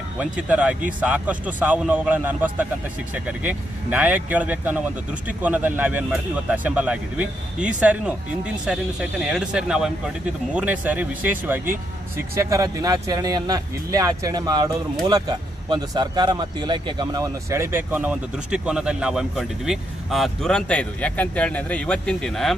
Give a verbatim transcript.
ವಂಚಿತರಾಗಿ ಸಾಕಷ್ಟು ಸಾವು ನೋವುಗಳನ್ನು ಅನುಭವಿಸ್ತಕ್ಕಂಥ ಶಿಕ್ಷಕರಿಗೆ ನ್ಯಾಯ ಕೇಳಬೇಕನ್ನೋ ಒಂದು ದೃಷ್ಟಿಕೋನದಲ್ಲಿ ನಾವೇನು ಮಾಡಿದ್ವಿ, ಇವತ್ತು ಅಸೆಂಬಲ್ ಆಗಿದ್ವಿ. ಈ ಸಾರಿನೂ ಹಿಂದಿನ ಸಾರಿನೂ ಸಹಿತ ಎರಡು ಸಾರಿ ನಾವು ಹಮ್ಮಿಕೊಂಡಿದ್ದು, ಇದು ಮೂರನೇ ಸಾರಿ ವಿಶೇಷವಾಗಿ ಶಿಕ್ಷಕರ ದಿನಾಚರಣೆಯನ್ನ ಇಲ್ಲೇ ಆಚರಣೆ ಮಾಡೋದ್ರ ಮೂಲಕ ಒಂದು ಸರ್ಕಾರ ಮತ್ತು ಇಲಾಖೆ ಗಮನವನ್ನು ಸೆಳೆಯಬೇಕು ಅನ್ನೋ ಒಂದು ದೃಷ್ಟಿಕೋನದಲ್ಲಿ ನಾವು ಹಮ್ಮಿಕೊಂಡಿದ್ವಿ. ದುರಂತ ಇದು. ಯಾಕಂತ ಹೇಳಿದ್ರೆ ಇವತ್ತಿನ ದಿನ